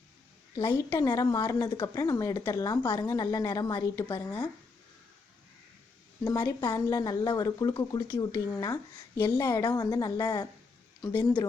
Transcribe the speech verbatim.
லைட்டாக நிறம் மாறினதுக்கப்புறம் நம்ம எடுத்துடலாம். பாருங்கள், நல்ல நிறம் மாறிட்டு பாருங்கள். இந்த மாதிரி பேனில் நல்ல ஒரு குலுக்கு குலுக்கி விட்டிங்கன்னா எல்லா இடம் வந்து நல்லா வெந்துடும்.